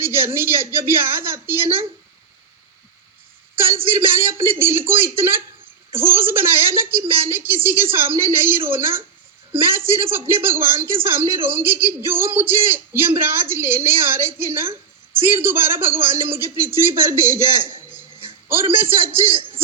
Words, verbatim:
Journey जब याद आती है ना, कल फिर मैंने अपने दिल को इतना ठोस बनाया ना कि मैंने किसी के सामने नहीं रोना, मैं सिर्फ अपने भगवान के सामने रोऊंगी कि जो मुझे यमराज लेने आ रहे थे ना, फिर दोबारा भगवान ने मुझे पृथ्वी पर भेजा है। और मैं सच